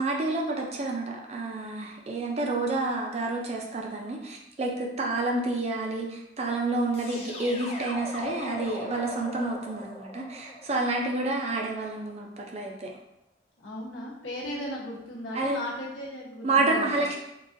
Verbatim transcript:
మా టీవీలో ఒకటొచ్చేదనమాట. ఆహ్, ఏదంటే రోజా గారు చేస్తారు దాన్ని. లైక్ తాళం తీయాలి, తాళంలో ఉన్నది ఏ గిఫ్ట్ అయినా సరే అది వాళ్ళ సొంతం అవుతుందనమాట. సో, అలాంటివి గూడా ఆడేవాళ్ళం మేము అప్పట్లో అయితే. అవునా? పేరేదైనా గుర్తుందా? అంటే అది నాకైతే 'మోడర్న్ గుర్తులేదు. మహాలక్ష్మి'